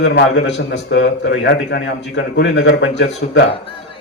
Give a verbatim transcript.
जर मार्गदर्शन नसतं तर ह्या ठिकाणी आमची कणकवली नगरपंचायत सुद्धा